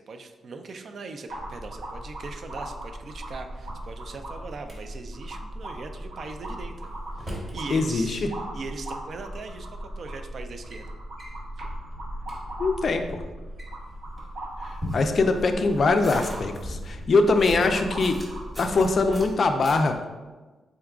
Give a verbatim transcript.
pode não questionar isso, perdão, você pode questionar, você pode criticar, você pode não ser favorável, mas existe um projeto de país da direita. E eles, existe. E eles estão correndo atrás disso. Qual que é o projeto de país da esquerda? Não tem, pô. A esquerda peca em vários aspectos. E eu também acho que tá forçando muito a barra